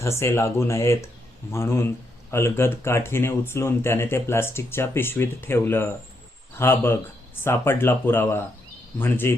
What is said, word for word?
ठसे लागू नयेत म्हणून अलगद काठीने उचलून त्याने ते प्लास्टिकच्या पिशवीत ठेवलं. हा बघ, सापडला पुरावा. म्हणजे